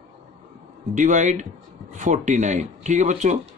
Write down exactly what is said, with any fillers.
Divide forty nine. ठीक है बच्चों,